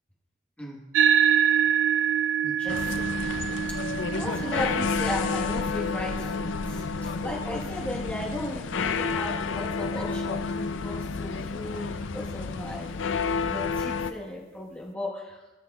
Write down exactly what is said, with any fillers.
Mh. Mh, certo. So what is What's it? your P C app, like your favorite food? Like I said earlier, I don't really have lots of options when it comes to making lots of my health. It's a problem, but